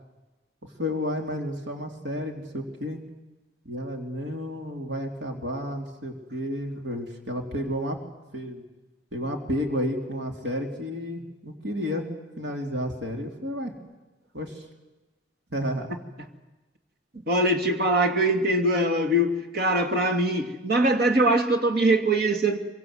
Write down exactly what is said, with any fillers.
Foi, uai, mas é só uma série, não sei o quê. E ela, não, vai acabar, não sei o quê. Eu acho que ela pegou uma, fez- pegou um apego aí com a série que não queria finalizar a série. Eu falei, uai, oxe. Olha, te falar que eu entendo ela, viu? Cara, pra mim, na verdade, eu acho que eu tô me reconhecendo